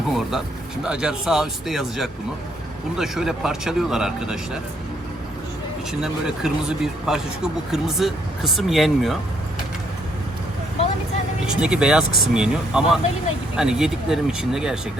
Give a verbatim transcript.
Oradan. Şimdi Acar sağ üstte yazacak bunu. Bunu da şöyle parçalıyorlar arkadaşlar. İçinden böyle kırmızı bir parça çıkıyor. Bu kırmızı kısım yenmiyor. Bana bir tane İçindeki beyaz kısım yeniyor ama hani yediklerim içinde gerçekten